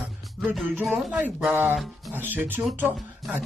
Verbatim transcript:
lójoojúmọ́ láì gba àṣẹ tí ó tọ́ àti